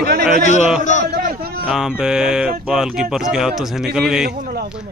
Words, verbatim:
जो यहाँ पे बॉल कीपर के हाथों से निकल गई।